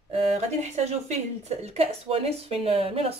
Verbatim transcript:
آه غادي نحتاجو فيه الكأس ونصف من من